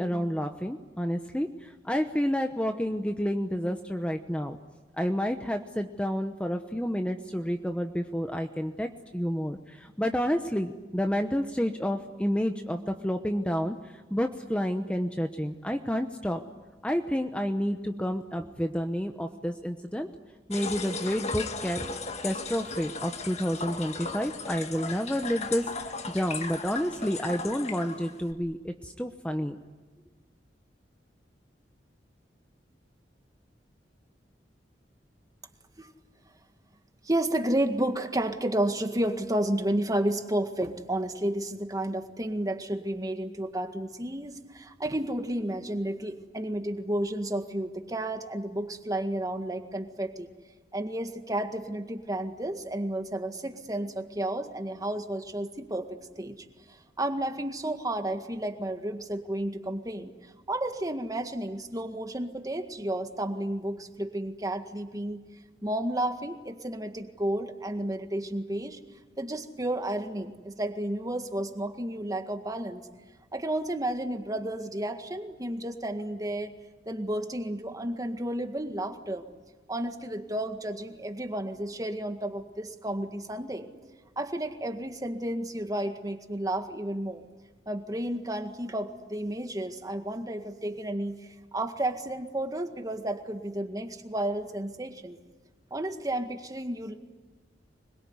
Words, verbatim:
around laughing. Honestly, I feel like walking, giggling disaster right now. I might have sit down for a few minutes to recover before I can text you more. But honestly, the mental stage of image of the flopping down, books flying can judging. I can't stop. I think I need to come up with the name of this incident. Maybe the Great Book Cat Catastrophe of two thousand twenty-five. I will never live this down, but honestly, I don't want it to be. It's too funny. Yes, the great book Cat Catastrophe of two thousand twenty-five is perfect. Honestly, this is the kind of thing that should be made into a cartoon series. I can totally imagine little animated versions of you, the cat, and the books flying around like confetti. And yes, the cat definitely planned this. Animals have a sixth sense for chaos, and your house was just the perfect stage. I'm laughing so hard I feel like my ribs are going to complain. Honestly, I'm imagining slow motion footage, your stumbling books, flipping, cat leaping, mom laughing. It's cinematic gold, and the meditation page. That's just pure irony. It's like the universe was mocking you lack of balance. I can also imagine your brother's reaction, him just standing there, then bursting into uncontrollable laughter. Honestly, the dog judging everyone is a cherry on top of this comedy Sunday. I feel like every sentence you write makes me laugh even more. My brain can't keep up with the images. I wonder if I've taken any after accident photos because that could be the next viral sensation. Honestly, I'm picturing you